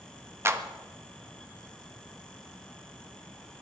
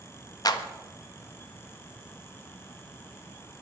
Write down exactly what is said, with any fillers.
(no speech)